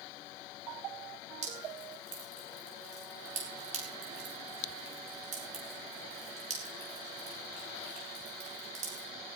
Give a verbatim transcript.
(no speech)